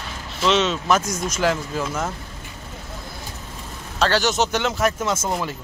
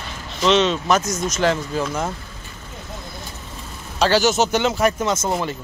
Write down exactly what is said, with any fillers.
Matizni ushlaymiz bu yoqdan. Akajon sotildim, qaytdim. Assalomu alaykum.